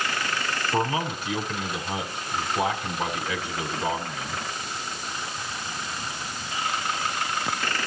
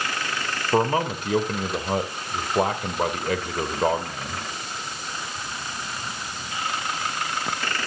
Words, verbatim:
For a moment, the opening of the hut was blackened by the exit of the dog man.